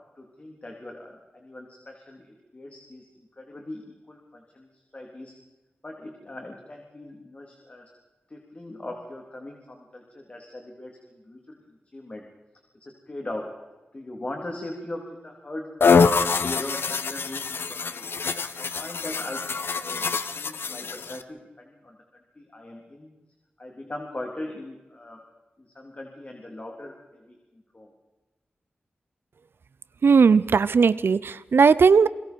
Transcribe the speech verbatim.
to think that you are anyone special. It creates these incredibly equal function societies, but it uh, it can feel you know uh, stifling of your coming from culture that celebrates individual achievement. It's a trade-off. Do you want the safety of the the herd or your autonomy and prosperity? I find that I uh, change my personality depending on the country I am in. I become quieter in uh, in some country and the louder maybe in Rome. Hmm, definitely. And I think